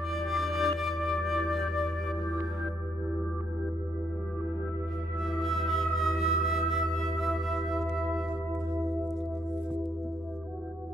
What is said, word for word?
(no speech)